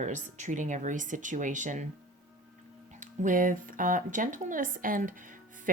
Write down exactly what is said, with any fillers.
treating every situation with uh, gentleness and